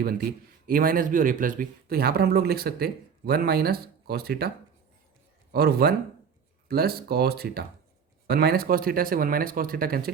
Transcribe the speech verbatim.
बनती है, ए minus B और ए प्लस बी। तो यहाँ पर हम लोग लिख सकते हैं वन माइनस कॉस थीटा और one plus cos theta. One minus cos theta से one minus cos theta cancel,